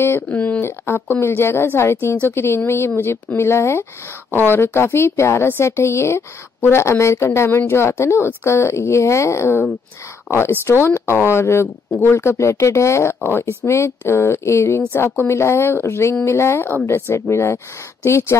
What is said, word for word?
आपको मिल जाएगा साढ़े तीन सौ की रेंज में, ये मुझे मिला है और काफी प्यारा सेट है। ये पूरा अमेरिकन डायमंड जो आता है ना उसका ये है और स्टोन और गोल्ड का प्लेटेड है और इसमें इयररिंग्स आपको मिला है, रिंग मिला है और ब्रेसलेट मिला है। तो ये